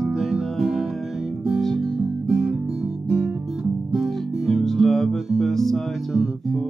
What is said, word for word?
yesterday night. It was love at first sight on the floor.